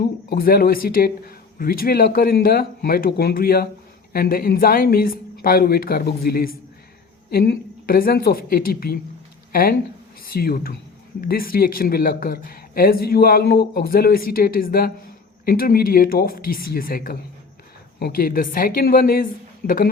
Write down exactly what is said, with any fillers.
oxaloacetate, which will occur in the mitochondria, and the enzyme is pyruvate carboxylase in presence of A T P and C O two. This reaction will occur. As you all know, oxaloacetate is the intermediate of T C A cycle. Okay, the second one is the